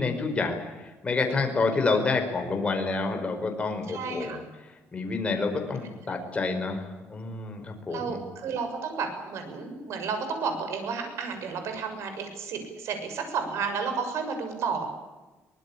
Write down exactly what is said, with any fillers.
ในทุกอย่างแม้กระทั่งตอนที่เราได้ของรางวัลแล้ว เราก็ต้องโอ้โฮใช่ค่ะ มีวินัยเราก็ต้องตัดใจนะอืมครับผเรามคือเราก็ต้องแบบเหมือนเหมือนเราก็ต้องบอกตัวเองว่าอาเดี๋ยวเราไปทำงานเอกสิเสร็จอีกสักสองงานแล้วเราก็ค่อยมาดูต่อ